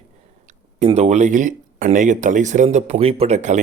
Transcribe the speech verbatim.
இந்த உலகில் அநேக தலை சிறந்த புகைப்பட கலை